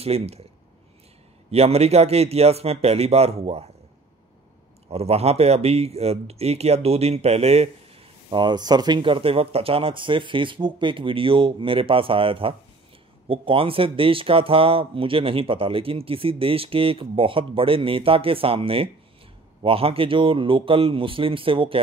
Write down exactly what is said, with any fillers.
मुस्लिम थे। ये अमेरिका के इतिहास में पहली बार हुआ है और वहाँ पे अभी एक या दो दिन पहले सर्फिंग करते वक्त अचानक से फेसबुक पे एक वीडियो मेरे पास आया था। वो कौन से देश का था मुझे नहीं पता, लेकिन किसी देश के एक बहुत बड़े नेता के सामने वहाँ के जो लोकल मुस्लिम्स थे वो कह